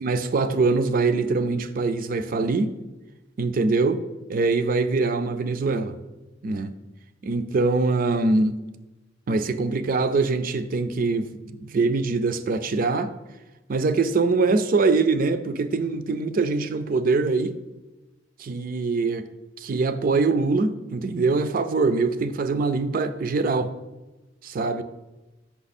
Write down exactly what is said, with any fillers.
mais quatro anos vai literalmente o país vai falir, entendeu? É, e vai virar uma Venezuela, né? Então, ahn, vai ser complicado, a gente tem que ver medidas para tirar, mas a questão não é só ele, né? Porque tem, tem muita gente no poder aí que, que apoia o Lula, entendeu? É a favor, meio que tem que fazer uma limpa geral, sabe?